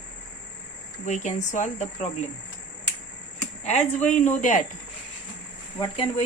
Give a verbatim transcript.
we can solve the problem. As we know that, what can we